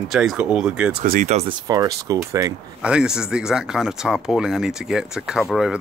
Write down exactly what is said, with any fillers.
Jay's got all the goods because he does this forest school thing. I think this is the exact kind of tarpaulin I need to get to cover over